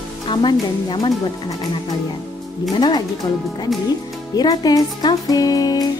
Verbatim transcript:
aman dan nyaman buat anak-anak kalian. Di mana lagi kalau bukan di Pilates Cafe.